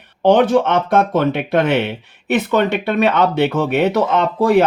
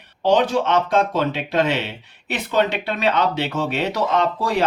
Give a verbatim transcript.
और जो आपका कॉन्ट्रैक्टर है, इस कॉन्ट्रैक्टर में आप देखोगे तो आपको